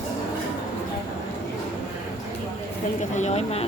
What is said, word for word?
เพิ่นก็ทยอยมา